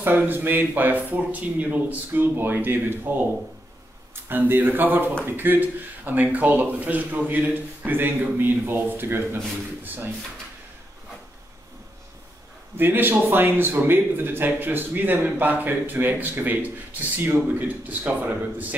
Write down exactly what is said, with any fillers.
Found was made by a fourteen year old schoolboy, David Hall, and they recovered what they could and then called up the Treasure Trove unit, who then got me involved to go out and have a look at the site. The initial finds were made with the detectorists. We then went back out to excavate to see what we could discover about the site.